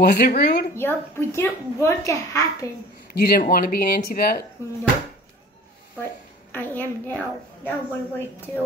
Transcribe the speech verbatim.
Was it rude? Yep, we didn't want to happen. You didn't want to be an Auntie Bet? Nope, but I am now. Now what do I do?